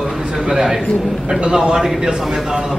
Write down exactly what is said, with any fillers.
പെട്ടെന്ന് അവാർഡ് കിട്ടിയ സമയത്താണ്